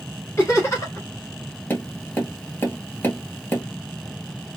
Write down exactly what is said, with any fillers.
(no speech)